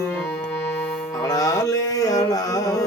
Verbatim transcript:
আড়ালে আড়ালে